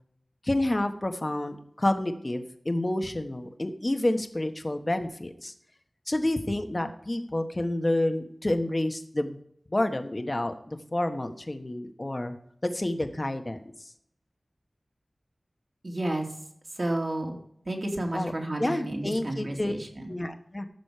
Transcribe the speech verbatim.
can have profound cognitive, emotional, and even spiritual benefits. So, do you think that people can learn to embrace the boredom without the formal training or, let's say, the guidance? Yes. So thank you so much Oh, for yeah. having me in this Thank you too. conversation. Yeah, yeah.